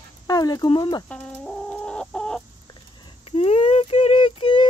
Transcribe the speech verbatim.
Habla con mamá. ¿Qué quiere que?